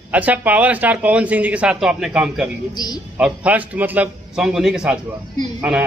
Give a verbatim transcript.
अच्छा, power star Pawan Singh ji के साथ तो आपने काम कर लिया जी, और फर्स्ट मतलब सॉन्ग उन्हीं के साथ हुआ है ना।